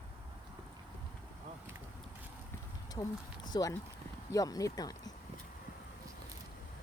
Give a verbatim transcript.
ชมสวนหย่อมนิดหน่อย